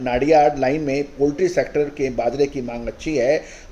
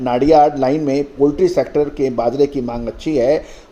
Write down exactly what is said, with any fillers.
Nadiad line में poultry sector के बाजरे की मांग अच्छी है।